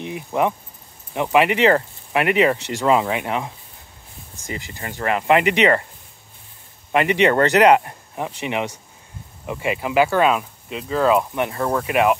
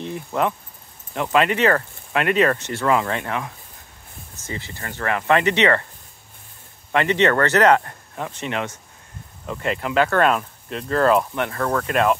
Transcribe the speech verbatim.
Well, no, find a deer. Find a deer. She's wrong right now. Let's see if she turns around. Find a deer. Find a deer. Where's it at? Oh, she knows. Okay, come back around. Good girl. I'm letting her work it out.